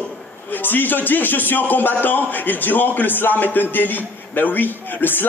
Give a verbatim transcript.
Si je dis que je suis un combattant, ils diront que l'islam est un délit. Ben oui, le